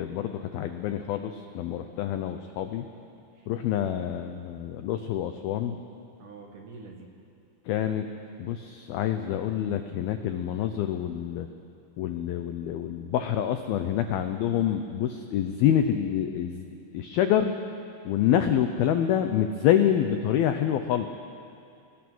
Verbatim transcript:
برضو كانت عجباني خالص لما رحتها انا واصحابي. رحنا الاقصر واسوان. اه جميله دي. كانت بص عايز اقول لك هناك المناظر وال... وال... وال... والبحر اصلا هناك عندهم بص زينه الشجر والنخل والكلام ده متزين بطريقه حلوه خالص.